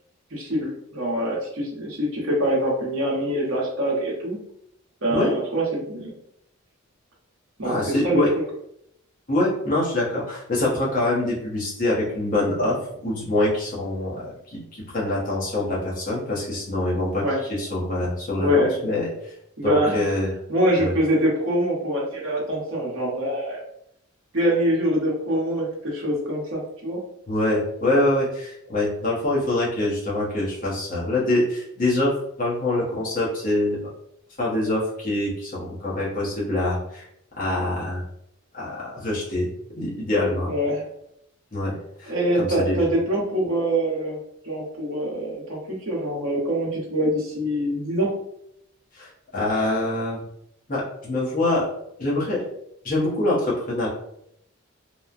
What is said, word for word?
du style, genre, voilà, si, tu, si tu fais par exemple Miami, les hashtags et tout, ben, ouais. Toi, c'est. Ah, c'est. Ouais. Ouais, non, je suis d'accord. Mais ça prend quand même des publicités avec une bonne offre, ou du moins qui sont euh, qui, qui prennent l'attention de la personne, parce que sinon ils vont pas ouais. cliquer sur, euh, sur le ouais. post. Mais, donc, ben, euh, moi, je faisais des promos pour attirer l'attention, genre euh, dernier jour de promo, des choses comme ça, tu vois. Ouais, ouais, ouais, ouais. Ouais. Dans le fond, il faudrait que justement que je fasse ça. Là, des, des offres, dans le fond, le concept, c'est faire des offres qui, qui sont quand même possibles à, à, à rejeter, idéalement. Ouais. Ouais. Et t'as, t'as des plans pour, euh, genre pour euh, ton futur, genre euh, comment tu te vois d'ici dix ans? Euh, bah, je me vois, j'aimerais, j'aime beaucoup l'entrepreneuriat.